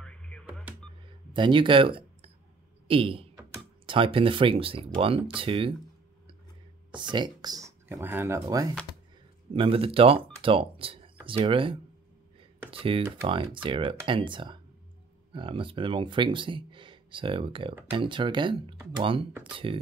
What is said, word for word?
Then you go E, type in the frequency, one, two, six, get my hand out of the way. Remember the dot, dot, zero, two, five, zero, enter. Uh, must have been the wrong frequency. So we'll go enter again, one, two,